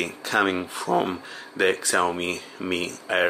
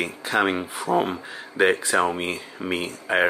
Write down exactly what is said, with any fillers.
coming from the Xiaomi Mi Air